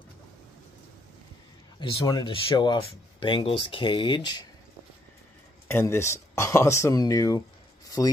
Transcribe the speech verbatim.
I just wanted to show off Bengals cage and this awesome new